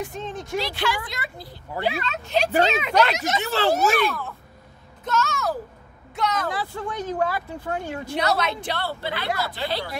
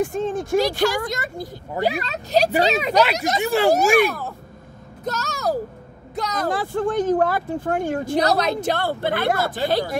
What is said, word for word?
see any kids because here? You're, oh, there you, are kids there here. There is a you school. Go. Go. And that's the way you act in front of your children? No, I don't, but yeah, I will take you.